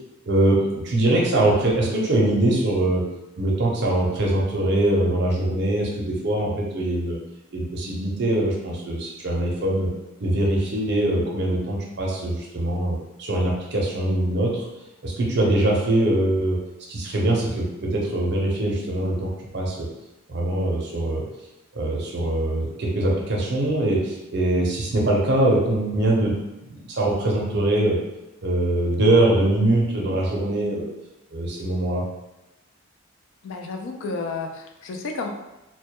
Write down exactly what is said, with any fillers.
Heu, tu dirais que ça repré est-ce que tu as une idée sur, heu, le temps que ça représenterait, heu, dans la journée? Est-ce que des fois, en fait, il y a une il y a une possibilité, heu, je pense, heu, si tu as un iPhone, de vérifier, heu, combien de temps tu passes, heu, justement, heu, sur une application ou une autre? Est-ce que tu as déjà fait, heu ce qui serait bien, c'est que peut-être, heu, vérifier justement le temps que tu passes, heu, vraiment, heu, sur, heu heu, sur, heu, quelques applications et et si ce n'est pas le cas, heu, combien de ça représenterait, heu heu, d'heures, de minutes dans la journée, heu heu, ces moments-là? Bah, j'avoue que, heu, je sais qu'en